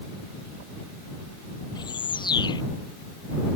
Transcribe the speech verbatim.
(no speech)